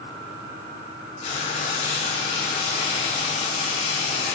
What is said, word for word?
(no speech)